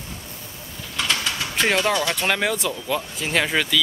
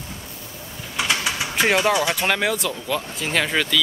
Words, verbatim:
这条道我还从来没有走过，今天是第一。